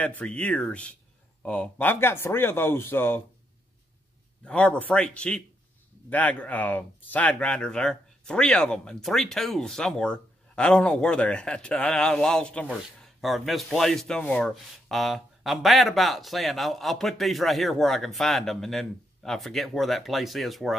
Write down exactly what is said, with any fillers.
had for years. Uh, I've got three of those uh, Harbor Freight cheap uh, side grinders there. Three of them and three tools somewhere. I don't know where they're at. I, I lost them or, or misplaced them. Or uh, I'm bad about saying I'll, I'll put these right here where I can find them, and then I forget where that place is where I